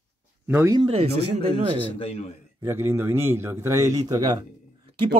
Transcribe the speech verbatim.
Noviembre del sesenta y nueve. sesenta y nueve. Mirá qué lindo vinilo, que trae Delito acá. ¿Qué, ¿Qué